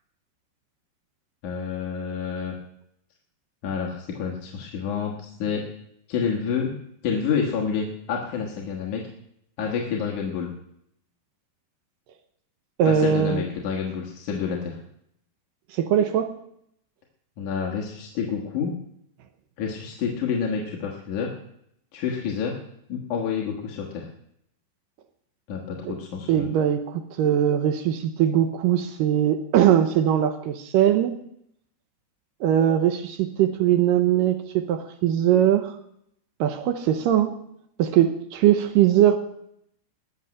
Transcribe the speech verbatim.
Heu, alors c'est quoi la question suivante? C'est quel est le vœu quel vœu est formulé après la saga Namek avec les Dragon Ball? Pas celle de Heu, Namek, les Dragon Ball, c'est celle de la Terre. c'est quoi les choix? On a ressuscité Goku, ressuscité tous les Namek Super Freezer, tuer Freezer ou envoyer Goku sur Terre. Ça a pas trop de sens, Eh heu bah, écoute, heu, ressusciter Goku, c'est c'est dans l'arc Cell. Heu, ressusciter tous les Namek tués par Freezer, bah, je crois que c'est ça, hein. Parce que tuer Freezer